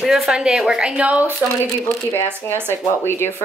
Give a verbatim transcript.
We have a fun day at work. I know so many people keep asking us like what we do for